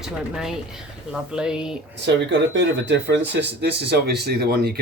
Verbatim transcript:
To it, mate. Lovely. So we've got a bit of a difference. This, this is obviously the one you